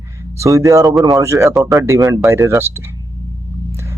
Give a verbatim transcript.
Saudi আরবের মানুষের এতটা ডিমান্ড বাইরের রাষ্ট্রে।